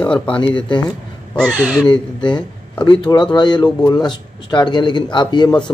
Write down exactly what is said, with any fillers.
और पानी देते हैं और कुछ भी नहीं देते हैं। अभी थोड़ा थोड़ा ये लोग बोलना स्टार्ट किए, लेकिन आप ये मत